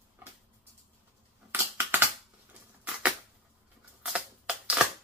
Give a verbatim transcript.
(no speech)